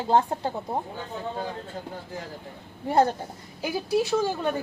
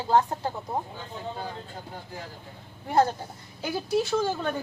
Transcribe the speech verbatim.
গ্লাসেরটা কত? দুই হাজার টাকা। এই যে টিস্যু যেগুলো